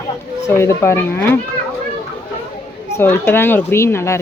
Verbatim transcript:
So இது பாருங்கள். So இப்போ தாங்க ஒரு க்ரீன் நல்லா இருக்கு.